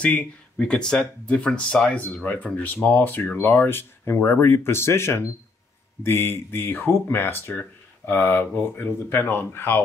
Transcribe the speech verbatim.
See, we could set different sizes, right, from your small to your large, and wherever you position the the hoop master, uh, well, it'll depend on how